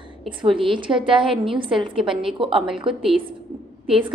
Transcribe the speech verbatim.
exfoliate करता है, new sales के बनने को, अमल को तेज तेज